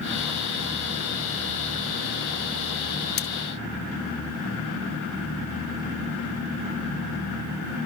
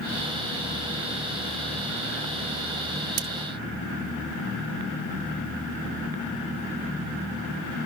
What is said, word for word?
(no speech)